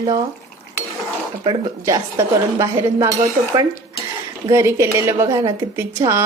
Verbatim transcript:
आपण जास्त करून बाहेरून मागवतो, पण घरी केलेलं बघा ना किती छान